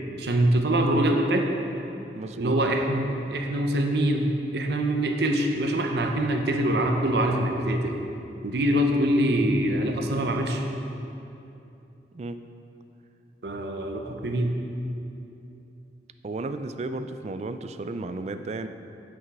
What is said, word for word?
عشان تطلع البروباجندا بتاعتك اللي هو مظبوط. احنا احنا مسالمين، احنا ما بنقتلش يا باشا، ما احنا عارفين انك بتقتل والعالم كله عارف انك بتقتل، وتيجي دلوقتي تقول لي لا اصلا ما بعملش. مم. بحكم مين؟ هو انا بالنسبه لي برضو في موضوع انتشار المعلومات ده، يعني